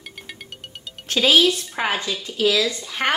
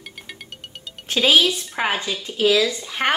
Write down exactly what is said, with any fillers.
Today's project is how